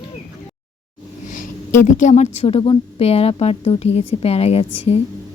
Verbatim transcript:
এদিকে আমার ছোট বোন পেয়ারা পাড়তে উঠে গেছে, পেয়ারা গেছে।